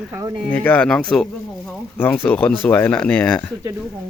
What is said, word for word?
นี่ก็น้องสุน้องสุคนสวยนะเนี่ยสุจะดูของ